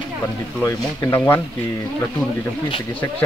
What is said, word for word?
ban deploy mo kinangwan ki platoon ki jong ki segi section